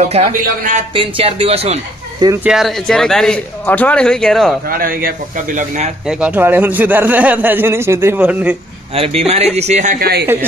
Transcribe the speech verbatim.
भी लग्न है तीन चार दिवस होन तीन चार चार अठवाड़े हो गया रो अठवाड़े हो गया पक्का भी लग्न है एक अठवाड़े हम सुधार रहा था जिन्हें सुधरी पड़नी अरे बीमारी जिसे है काई